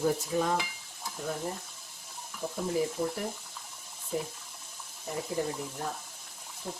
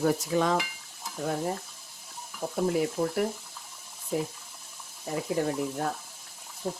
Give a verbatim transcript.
வச்சுக்கலாம். பாருங்க, கொத்தமல்லியை போட்டு சரி இறக்கிட வேண்டியது தான். சூப்பர்.